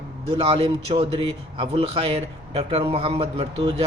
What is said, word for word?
Abdul Alim Chowdhury, Abul Khayer, doctor Mohammad Murtaza,